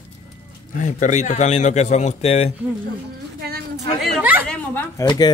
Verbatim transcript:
Ay, perritos tan lindos que son ustedes. A ver qué